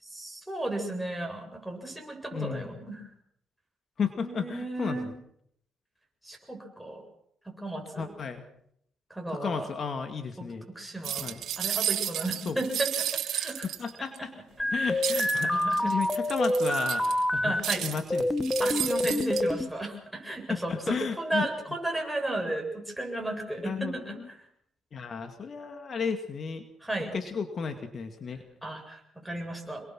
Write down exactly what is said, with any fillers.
そうですね。なんか私も行ったことないわ。うん。そうなんですね。へえ。四国か。高松、はい。香高松、川、ああ、いいですとね。徳島。はい。あれ、あと一個だな。そう。ちなみに高松は、あの、あ、はい。普通に町ですけど。あ、すみません、失礼しました。いや、そう、そう、こんな、こんなレベルなので、土地勘がなくて。なるほど。いやー、そりゃあれですね。はい。一回四国来ないといけないですね。あ、わかりました。